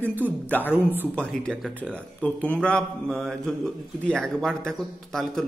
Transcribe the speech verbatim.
কিন্তু দারুণ সুপারহিট একটা ট্রেলার। তো তোমরা যদি একবার দেখো তাহলে তো